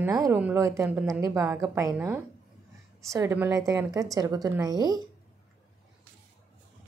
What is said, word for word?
రూమ్లో అయితే ఉంటుందండి బాగా పైన. సో విడుమలు అయితే కనుక జరుగుతున్నాయి.